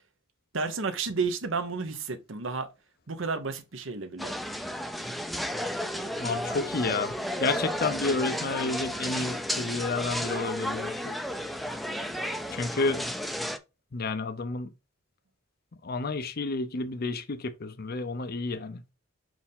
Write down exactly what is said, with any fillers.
Dersin akışı değişti. Ben bunu hissettim. Daha bu kadar basit bir şeyle bile. Çok iyi ya. Gerçekten bir öğretmen verecek en iyi bilgilerden biri. Çünkü yani adamın ana işiyle ilgili bir değişiklik yapıyorsun ve ona iyi yani.